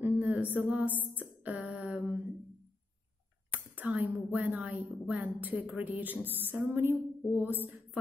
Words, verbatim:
the last um, time when I went to a graduation ceremony was